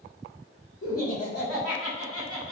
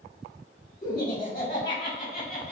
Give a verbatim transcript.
(no speech)